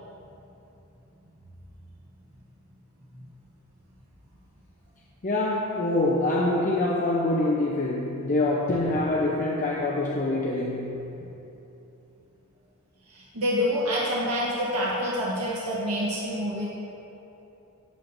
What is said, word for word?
Yeah, oh, I'm looking up for good indie film. They often have a different kind of storytelling. They do, and sometimes they tackle subjects that mainstream movie